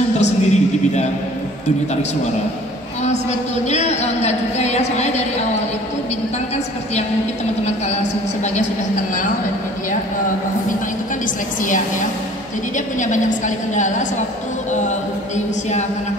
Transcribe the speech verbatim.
tersendiri di bidang dunia tarik suara? Uh, sebetulnya enggak uh, juga ya, soalnya dari awal itu Bintang kan seperti yang mungkin teman-teman sebagian sudah kenal dari media, uh, bahwa Bintang itu kan disleksia ya. Jadi dia punya banyak sekali kendala sewaktu uh, di usia kanak